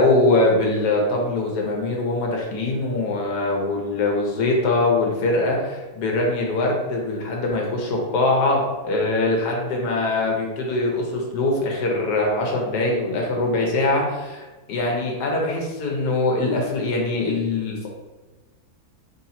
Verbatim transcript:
وبالطبل وزمامير وهما داخلين و- وال- والزيطة والفرقة برمي الورد لحد ما يخشوا القاعة، آه، لحد ما بيبتدوا يرقصوا سلو في آخر عشر دقايق وآخر ربع ساعة. يعني أنا بحس إنه الأفل يعني